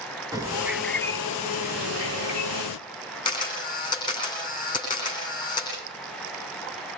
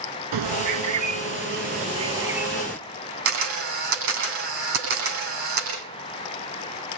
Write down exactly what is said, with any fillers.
(no speech)